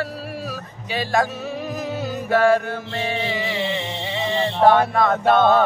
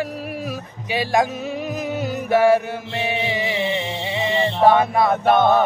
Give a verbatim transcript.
के लंगर में दाना दाना